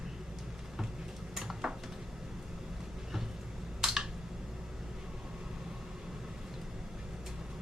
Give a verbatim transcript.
(no speech)